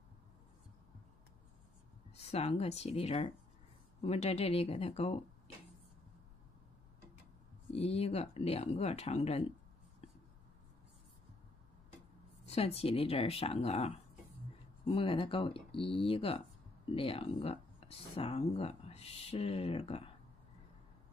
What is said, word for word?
三个起立人，我们在这里给它钩一个、两个长针，算起立针三个啊。我们给它钩一个、两个、三个、四个、